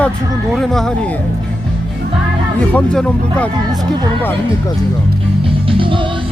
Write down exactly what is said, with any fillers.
맞추고 노래나 하니 이 헌재놈들도 아주 우습게 보는 거 아닙니까 지금.